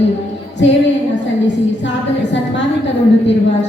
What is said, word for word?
ಸೇವೆಯನ್ನು ಸಲ್ಲಿಸಿ ಸಾಧನೆ ಸನ್ಮಾನಿತಗೊಳ್ಳುತ್ತಿರುವ